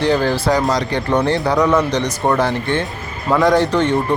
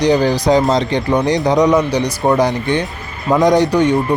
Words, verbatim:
వ్యవసాయ మార్కెట్లోని ధరలను తెలుసుకోవడానికి మన రైతు యూట్యూబ్